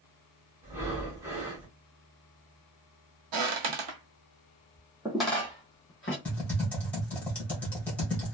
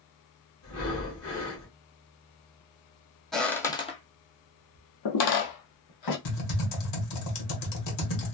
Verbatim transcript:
(no speech)